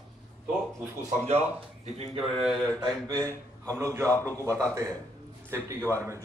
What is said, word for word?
तो उसको समझाओ। टिफिन के टाइम पे हम लोग जो आप लोग को बताते हैं सेफ्टी के बारे में,